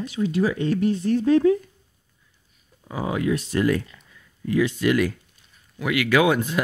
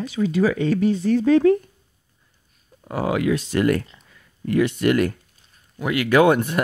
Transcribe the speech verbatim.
Should we do our A B Cs, baby? Oh, you're silly. You're silly. Where you going, son?